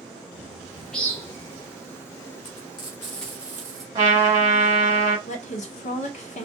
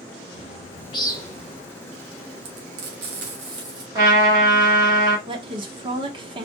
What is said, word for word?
Let his frolic fancy